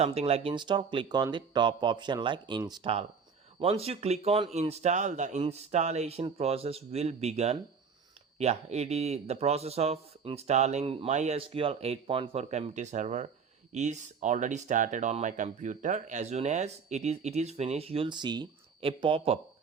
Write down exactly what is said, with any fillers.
something like install, click on the top option like install. Once you click on install, the installation process will begin. Yeah, it is the process of installing MySQL eight point four community server is already started on my computer. As soon as it is it is finished, you'll see a pop-up.